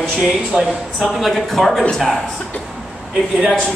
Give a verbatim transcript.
change, like something like a carbon tax. It, it actually